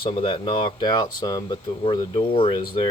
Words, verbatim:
some of that knocked out some, but the, where the door is there